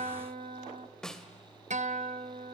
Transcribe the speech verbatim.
(no speech)